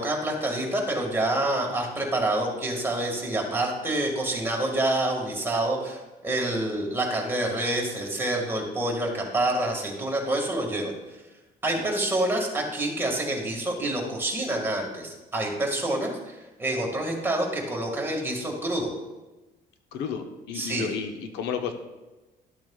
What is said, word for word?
aplastadita, pero ya has preparado, quién sabe si aparte cocinado ya, o guisado, el- la carne de res, el cerdo, el pollo, alcaparras, aceitunas, todo eso lo lleva. Hay personas aquí que hacen el guiso y lo cocinan antes. Hay personas en otros estados que colocan el guiso crudo. Crudo. ¿Y, y, lo- Sí. y- y cómo lo, co-